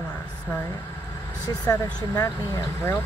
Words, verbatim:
last night. She said if she met me in real